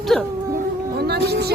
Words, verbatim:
Onlar hiçbir şey